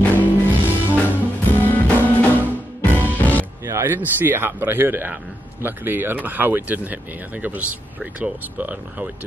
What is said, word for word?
Yeah, I didn't see it happen, but I heard it happen. Luckily, I don't know how it didn't hit me. I think I was pretty close, but I don't know how it did.